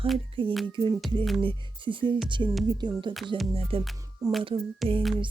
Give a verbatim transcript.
harika yeni görüntülerini sizler için videomda düzenledim. Umarım beğenirsiniz.